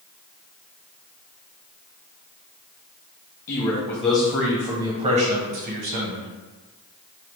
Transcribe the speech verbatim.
You were, was thus freed from the oppression of its fierce enemy.